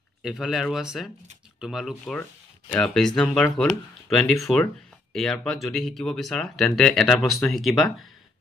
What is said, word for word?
এফালে আৰু আছে তোমালোকৰ পেজ নাম্বাৰ হ'ল টুৱেণ্টি ফ'ৰ। ইয়াৰ পৰা যদি শিকিব বিচাৰা তেন্তে এটা প্ৰশ্ন শিকিবা